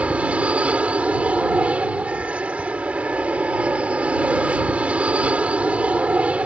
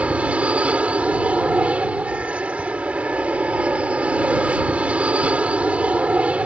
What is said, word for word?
(no speech)